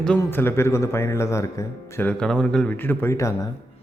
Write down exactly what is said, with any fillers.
இதுவும் சில பேருக்கு வந்து பயனில் தான் இருக்குது. சில கணவர்கள் விட்டுட்டு போயிட்டாங்க.